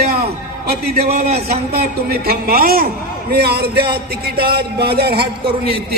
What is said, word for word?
पती देवाला सांगतात तुम्ही थांबा, मी अर्ध्या तिकिटात बाजार हाट करून येते.